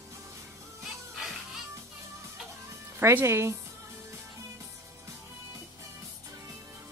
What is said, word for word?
Freddie.